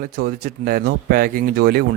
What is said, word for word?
ചോദിച്ചിട്ടുണ്ടായിരുന്നു പാക്കിംഗ് ജോലി